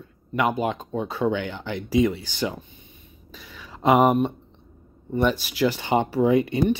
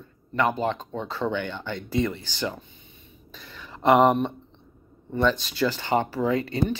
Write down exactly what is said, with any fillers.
Knoblauch or Correa, ideally. So um, let's just hop right into